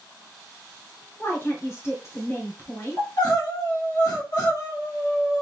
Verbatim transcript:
Why can't you stick to the main point?